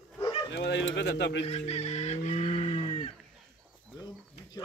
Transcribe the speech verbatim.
Ne var da yine kadar tablet.